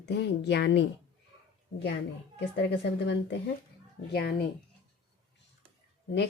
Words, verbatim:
कहते हैं ज्ञानी। ज्ञानी किस तरह के शब्द बनते हैं? ज्ञानी। नेक्स्ट